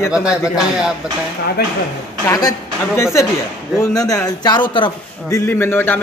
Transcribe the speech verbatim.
बताएं बताएं आप बताएं। कागज पर है, कागज अब जैसे भी है वो चारों तरफ दिल्ली में, नोएडा में